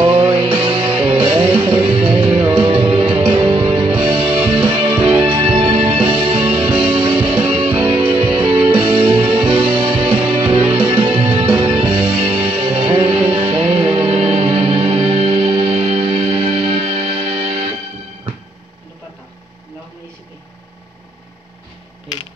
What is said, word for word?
Ano pa ta? Wala akong naisip eh. Okay.